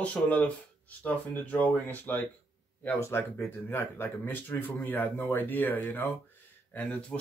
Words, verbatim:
Also a lot of stuff in the drawing is like, yeah, it was like a bit like, like a mystery for me. I had no idea, you know, and it was